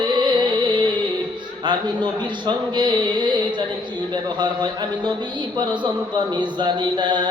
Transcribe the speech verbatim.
আমি নবীর সঙ্গে জানি কি ব্যবহার হয়, আমি নবী পর্যন্ত আমি জানি না।